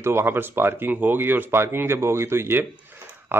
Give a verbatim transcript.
तो वहाँ पर स्पार्किंग होगी और स्पार्किंग जब होगी तो ये